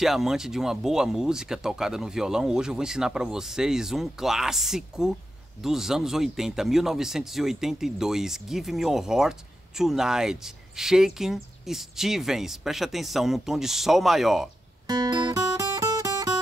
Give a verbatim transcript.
você é amante de uma boa música tocada no violão, hoje eu vou ensinar para vocês um clássico dos anos oitenta, mil novecentos e oitenta e dois, Give Me Your Heart Tonight, Shakin' Stevens. Preste atenção, num tom de sol maior.